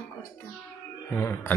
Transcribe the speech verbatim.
করতাম। হুম